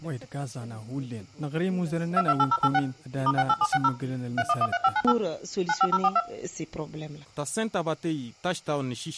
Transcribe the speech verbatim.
ويد كازانا هولين نغري مزرنا وين كونين دانا سمجلنا المسألة pour solutionner ces problèmes là. Ta sainte abatei tashta on